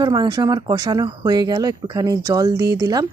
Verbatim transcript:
মাংস আমার কষানো হয়ে গেল, একটুখানি জল দিয়ে দিলাম।